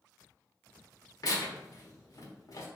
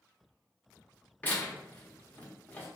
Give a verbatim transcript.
(no speech)